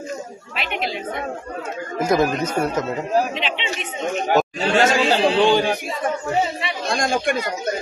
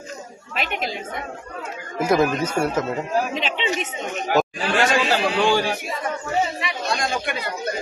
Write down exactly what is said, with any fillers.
బయటకి వెళ్ళండి సార్. ఎంత మంది తీసుకుని వెళ్తాం మేడం? మీరు అక్కడ తీసుకోండి.